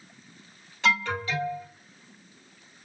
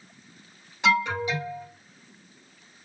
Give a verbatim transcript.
(no speech)